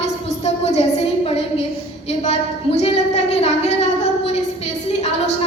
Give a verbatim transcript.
इस पुस्तक को जैसे ही पढ़ेंगे, ये बात मुझे लगता है कि रांगेड़ राघव को स्पेशली आलोचना